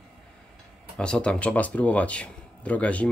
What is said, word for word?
A co tam, trzeba spróbować. Droga zima.